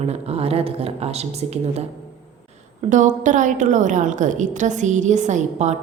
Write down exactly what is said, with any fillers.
ആണ് ആരാധകർ ആശംസിക്കുന്നത്. ഡോക്ടറായിട്ടുള്ള ഒരാൾക്ക് ഇത്ര സീരിയസ് ആയി പാട്ട്